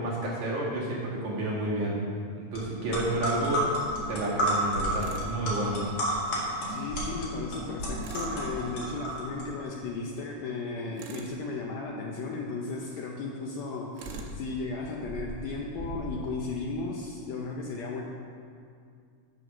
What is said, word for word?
más casero, yo siento que combina muy bien. Entonces, si quieres ver algo, te la recomiendo, ¿verdad? Muy bueno. Sí, sí, me parece perfecto. Eh, de hecho, la forma en que lo escribiste me, me hizo que me llamara la atención. Entonces, creo que incluso si llegaras a tener tiempo y coincidimos, yo creo que sería bueno.